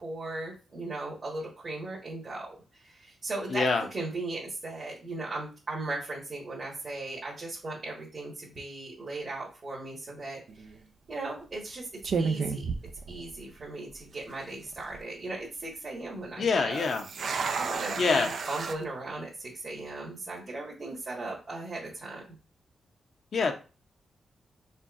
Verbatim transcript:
pour, you know, a little creamer and go. So that's the Yeah. convenience that, you know, I'm I'm referencing when I say I just want everything to be laid out for me so that, you know, it's just it's Shaving easy. cream. It's easy for me to get my day started. You know, it's six a m when I get Yeah, up. yeah. I don't wanna be Yeah. fumbling around at six a m. So I get everything set up ahead of time. Yeah.